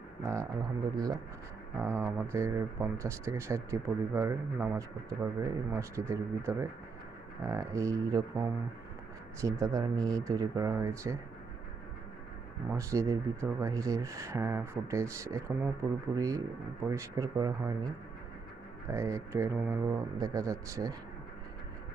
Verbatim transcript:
আলহামদুলিল্লাহ আমাদের পঞ্চাশ থেকে ষাটটি পরিবার নামাজ পড়তে পারবে এই মসজিদের ভিতরে। এই রকম চিন্তাধারা নিয়েই তৈরি করা হয়েছে। মসজিদের ভিতর বাহিরের ফুটেজ এখনও পুরোপুরি পরিষ্কার করা হয়নি, তাই একটু এলোমেলো দেখা যাচ্ছে।